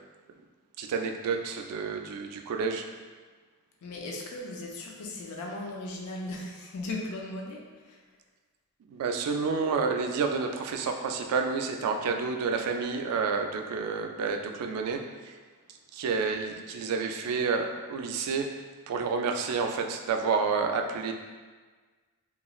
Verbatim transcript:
Petite anecdote de, du, du collège. Mais est-ce que vous êtes sûr que c'est vraiment un original de, de Claude Monet? Bah, selon euh, les dires de notre professeur principal, oui, c'était un cadeau de la famille euh, de, euh, bah, de Claude Monet qu'ils qui avaient fait euh, au lycée pour les remercier en fait d'avoir euh, appelé